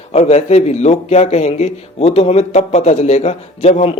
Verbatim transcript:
और वैसे भी लोग क्या कहेंगे वो तो हमें तब पता चलेगा जब हम